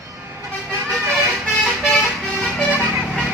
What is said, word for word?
(no speech)